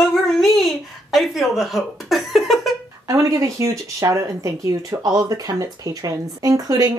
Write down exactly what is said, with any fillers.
Over me, I feel the hope. I want to give a huge shout out and thank you to all of the ChemKnits patrons, including